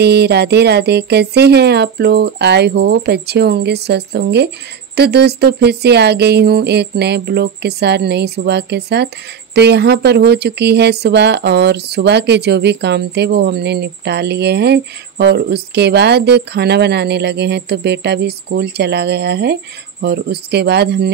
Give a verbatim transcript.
राधे राधे। कैसे हैं आप लोग? आई होप अच्छे होंगे, स्वस्थ होंगे। तो दोस्तों फिर से आ गई हूँ एक नए ब्लॉग के साथ, नई सुबह के साथ। तो यहाँ पर हो चुकी है सुबह और सुबह के जो भी काम थे वो हमने निपटा लिए हैं और उसके बाद खाना बनाने लगे हैं। तो बेटा भी स्कूल चला गया है और उसके बाद हमने